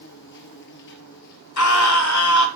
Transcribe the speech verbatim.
(no speech)